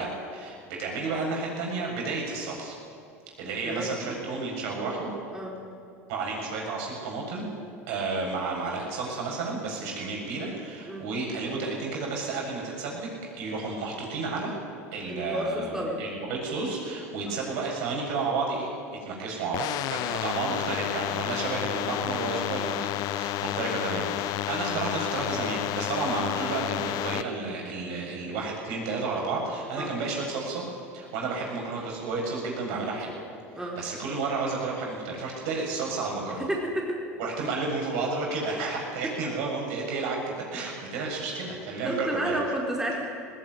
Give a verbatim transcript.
بتعملي بقى الناحيه الثانيه بدايه الصلصه اللي هي مثلا شويه توم يتشوحوا وعليهم شويه عصير طماطم آه مع معلقه صلصه مثلا، بس مش كميه كبيره، ويقلبوا تقلبتين كده بس قبل ما تتسبك، يروحوا محطوطين على الوايت صوص ويتسابوا بقى ثواني كده مع بعض ايه يتمكسوا مع بعض. طبعا ده شبه انا اخترعت اختراع زمان، بس طبعا مع بقى الطريقه الواحد اتنين تلاته ورا بعض. انا كان باقي شويه صلصه وانا بحب مكرونه وايت صوص جدا بعملها حلو، بس كل مره عاوز اكلها بحاجه مختلفه، رحت دلقت الصلصه على المكرونه ورحت مقلبهم في بعض بقى كده حتى يعني اللي هو ممكن اكل عك كده، ما تقلقش مش كده. كنت معانا وكنت ساعتها